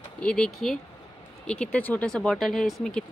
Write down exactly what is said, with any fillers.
ये देखिए, ये कितना छोटा सा बॉटल है, इसमें कितना